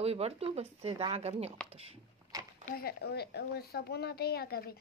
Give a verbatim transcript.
قوي برضو، بس ده عجبني اكتر. والصابونه دي عجبتني.